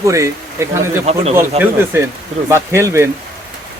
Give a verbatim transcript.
করে এখানে যে ফুটবল খেলতেছেন বা খেলবেন